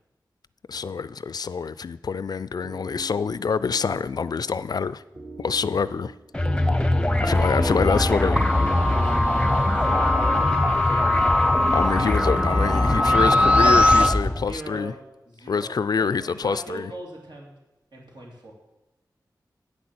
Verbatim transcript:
So, it's, so if you put him in during only solely garbage time, and numbers don't matter whatsoever. I feel like I feel like that's what. A, I mean, he was a. I mean, he, for his career, he's a plus three. For his career, he's a plus three.